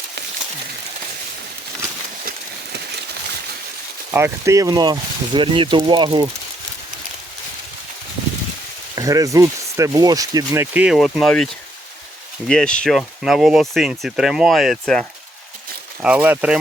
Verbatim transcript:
Активно, зверніть увагу, гризуть стебло шкідники. От навіть є, що на волосинці тримається, але тримається.